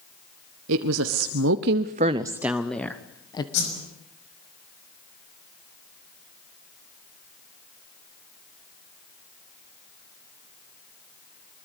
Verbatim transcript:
It was a smoking furnace down there, and